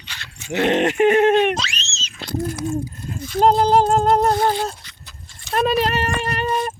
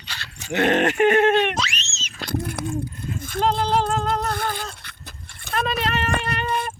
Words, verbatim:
La la la la la la la. Ano ni ay ay ay ay.